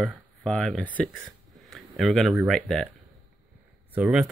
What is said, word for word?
five, and six. And we're going to rewrite that. So we're going to